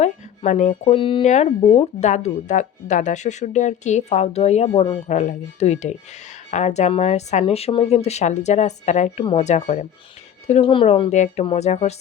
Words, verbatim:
মানে কন্যার বউর দাদু দাদা শ্বশুরটা আর কি ফাও দইয়া বরণ করা লাগে তো এটাই। আর জামার সানের সময় কিন্তু শালি যারা আছে তারা একটু মজা করে, তো এরকম রং দিয়ে একটু মজা করছে।